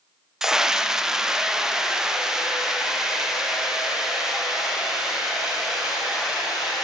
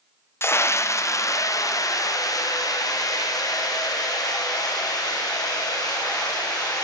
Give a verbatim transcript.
(no speech)